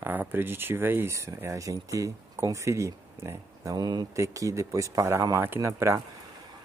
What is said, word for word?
A preditiva é isso, é a gente conferir, né? Não ter que depois parar a máquina para